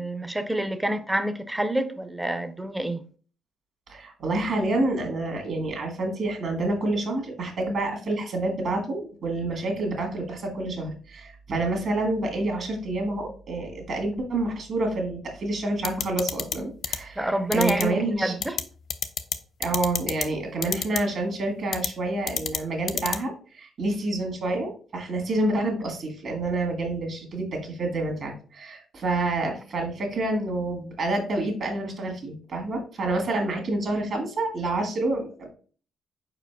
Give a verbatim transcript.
المشاكل اللي كانت عندِك اتحلت والّا الدنيا إيه؟ والله حاليًا أنا يعني عارفة أنتِ إحنا عندنا كل شهر باحتاج بقى أقفّل الحسابات بتاعته والمشاكل بتاعته اللي بتحصل كل شهر، فأنا مثلًا بقى لي عشر أيام أهو آآ تقريبًا محشورة في التقفيل الشهري مش عارفة أخلّصه أصلًا. لأ ربنا آآ يعينِك كمان ش بجد. آه، يعني كمان إحنا عشان شركة شوية المجال بتاعها ليه season شوية، فإحنا الseason بتاعنا بيبقى الصيف، لإن أنا مجال شركتي التكييفات زي ما أنتِ عارفة. ف فالفكرة إنه بيبقى ده التوقيت بقى اللي أنا باشتغل فيه، فاهمة؟ فأنا مثلًا معاكِ من شهر خمسة لعشرة